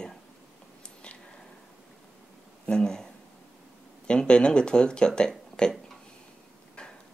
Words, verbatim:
nâng này chẳng về nâng về thưa cho tệ kịch